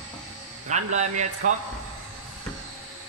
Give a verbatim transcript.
Dranbleiben jetzt, komm.